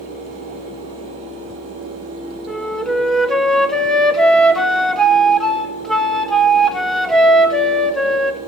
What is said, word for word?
(no speech)